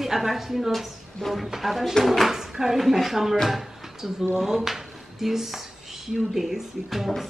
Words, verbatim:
I've actually not done, I've actually not carried my camera to vlog these few days because